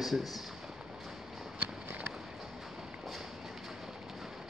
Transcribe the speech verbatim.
services.